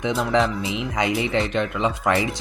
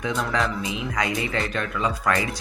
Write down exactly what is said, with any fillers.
നമ്മുടെ main highlight ആയിട്ടുള്ള fried